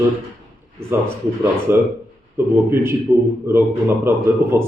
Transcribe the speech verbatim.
za współpracę. To było pięć i pół roku naprawdę owocnych.